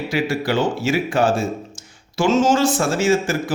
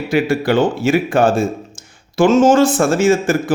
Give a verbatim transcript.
நைட்ரேட்டுகளோ இருக்காது. தொண்ணூறு சதவீதத்திற்கு